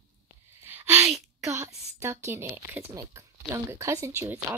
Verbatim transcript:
I got stuck in it because my younger cousin, she was